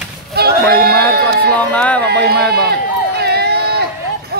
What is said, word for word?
bay mai còn long đá và bay mai bằng